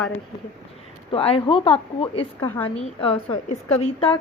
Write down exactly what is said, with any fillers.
आ रही है। तो आई होप आपको इस कहानी सॉरी इस कविता